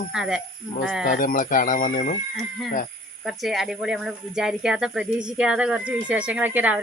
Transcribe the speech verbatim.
അതെ, നമ്മളെ കാണാൻ വന്നു. കുറച്ച് അടിപൊളി, നമ്മൾ വിചാരിക്കാത്ത പ്രതീക്ഷിക്കാത്ത കുറച്ച് വിശേഷങ്ങളൊക്കെ